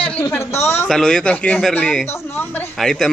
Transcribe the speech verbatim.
Kimberly, perdón. Saluditos, Kimberly. Tantos nombres. Ahí te